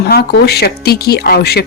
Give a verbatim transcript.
ब्रह्मा को शक्ति की आवश्यकता